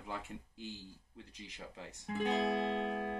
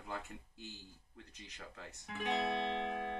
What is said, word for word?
like an E with a G sharp bass.